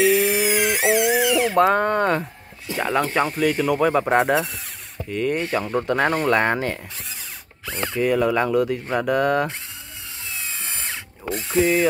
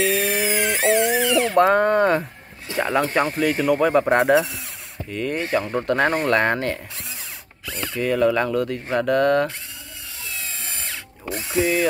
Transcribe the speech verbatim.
ô ba chả lăng trong thli từ nộp với bà brother thế chẳng đột tận nó là nè ok lời lăng lừa thì brother ok